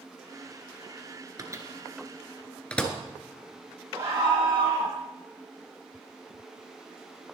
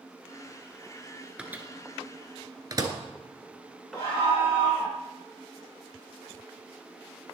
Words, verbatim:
(no speech)